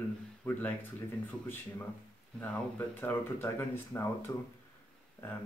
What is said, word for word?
would like to live in Fukushima now, but our protagonist Naoto um,